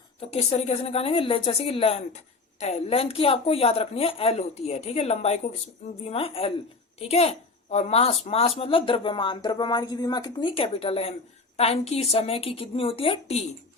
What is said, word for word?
तो किस तरीके से निकालेंगे, ले जैसे कि लेंथ है, लेंथ की आपको याद रखनी है एल होती है, ठीक है, लंबाई को विमा एल, ठीक है। और मास, मास मतलब द्रव्यमान, द्रव्यमान की विमा कितनी, कैपिटल एम। टाइम की, समय की कितनी होती है, टी।